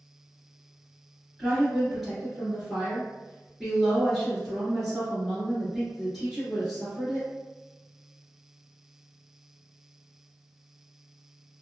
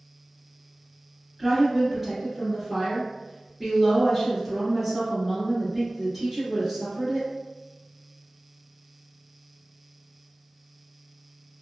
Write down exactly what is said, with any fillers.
Could I have been protected from the fire? Below, I should have thrown myself among them and think the teacher would have suffered it.